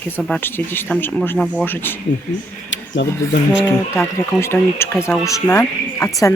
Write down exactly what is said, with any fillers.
Zobaczcie, gdzieś tam można włożyć. Mhm. Nawet do doniczki. W, tak, w jakąś doniczkę załóżmy. A cena?